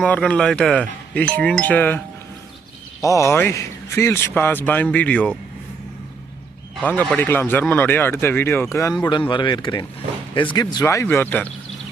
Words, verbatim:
Morgen Leute, ich wünsche euch viel Spaß beim Video. வாங்க படிக்கலாம் ஜெர்மனுடைய அடுத்த வீடியோவுக்கு அன்புடன் வரவேற்கிறேன். Es gibt zwei Wörter.